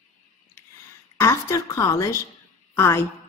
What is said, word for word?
After college, I